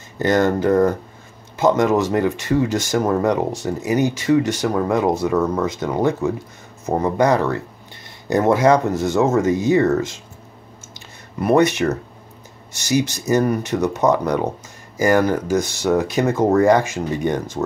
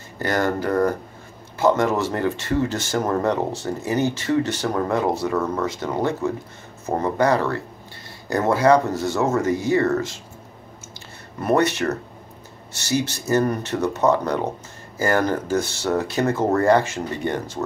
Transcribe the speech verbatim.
And uh, pot metal is made of two dissimilar metals, and any two dissimilar metals that are immersed in a liquid form a battery. And what happens is, over the years, moisture seeps into the pot metal, and this uh, chemical reaction begins, where